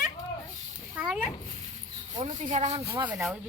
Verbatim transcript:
অন্য তুই সারাক্ষণ ঘুমাবে না ওই